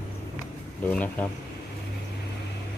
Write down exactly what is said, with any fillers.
ดูนะครับ